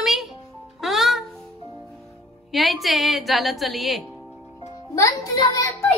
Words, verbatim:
हा यायचंय झालं चल ये बंद झालं.